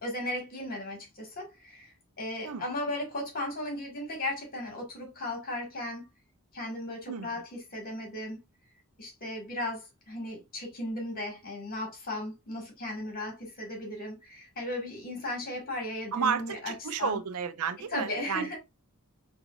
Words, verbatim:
özenerek giyinmedim açıkçası. Ee, tamam. Ama böyle kot pantolona girdiğimde gerçekten yani oturup kalkarken kendimi böyle çok Hı. rahat hissedemedim. İşte biraz hani çekindim de yani ne yapsam, nasıl kendimi rahat hissedebilirim. Hani böyle bir insan şey yapar ya, ya Ama düğünümü artık çıkmış açsam. oldun evden, E değil mi? tabii. Yani